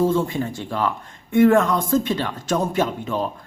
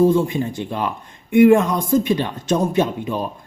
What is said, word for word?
အဆိုးဆုံးဖြစ်နိုင်ခြေကအီရန်ဟာစစ်ဖြစ်တာအကြောင်းပြပြီးတော့